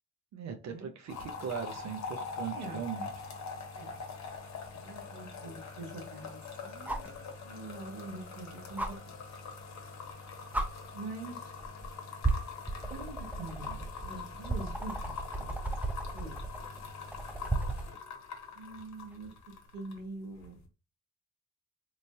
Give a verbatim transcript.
É, até para que fique claro, isso é importante É, realmente. é. Já que a gente falou de jogar assim, não é uma coisa tão importante. Mas quando as duas juntas, foi, hum, eu fiquei meio